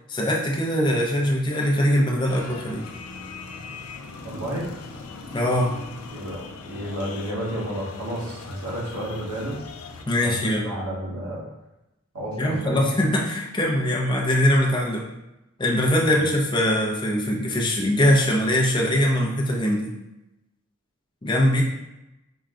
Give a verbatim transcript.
سألت كده شات جي بي تي، قال لي خليج البنغال أكبر خليج. والله؟ اه يبقى يبقى الإجابات دي غلط. خلاص هسألك سؤال بداله ماشي. نتكلم على يا عم العطلة. خلاص كمل يا عم، عادي ادينا بنتعلم. البنغال ده يا باشا في في في في الش- الجهة الشمالية الشرقية من المحيط الهندي، جنبي